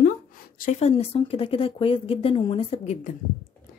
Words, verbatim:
شايفه ان السمك كده كده كويس جدا ومناسب جدا.